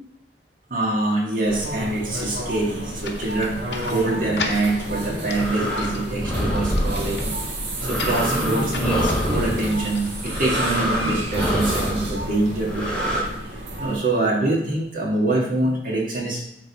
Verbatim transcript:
Uh, yes, and it's scary. So children hold their hands, but the parent is busy texting or scrolling. So crossing roads needs full attention. It takes only one distraction, seconds. So danger to avoid. No, so uh, do you think uh, mobile phone addiction is